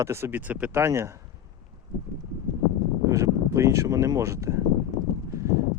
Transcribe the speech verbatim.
задати собі це питання, ви вже по-іншому не можете.